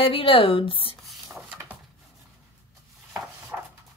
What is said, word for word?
heavy loads.